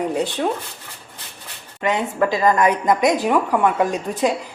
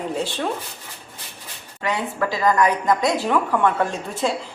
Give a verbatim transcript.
લેશું. ફ્રેન્ડ્સ, બટેટાના આ રીતના આપણે ઝીણું ખમણ કરી લીધું છે.